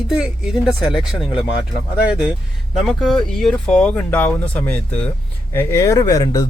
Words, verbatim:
ഇത് ഇതിന്റെ സെലക്ഷൻ നിങ്ങൾ മാറ്റണം. അതായത് നമുക്ക് ഈ ഒരു ഫോഗ് ഉണ്ടാവുന്ന സമയത്ത് എയർ വരേണ്ടത്